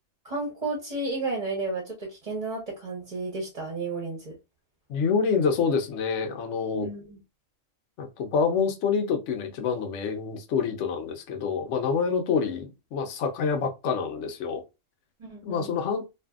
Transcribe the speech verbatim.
観光地以外のエリアはちょっと危険だなって感じでした、ニューオーリンズ。ニューオーリンズはそうですね。あの、うん。あと、バーボンストリートっていうのは一番のメインストリートなんですけど、まあ、名前の通り、まあ、酒屋ばっかなんですよ。うんうまあ、そのん。反